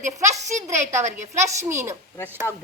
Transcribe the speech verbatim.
fresh ಇದ್ರೆ ಆಯ್ತು ಅವರಿಗೆ, ಫ್ರೆಶ್ ಮೀನು ಫ್ರೆಶ್